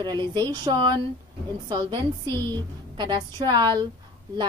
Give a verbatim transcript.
realization, insolvency, cadastral,